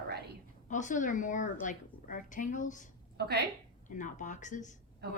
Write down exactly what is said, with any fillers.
already. Also, they're more like rectangles. Okay. And not boxes. Okay.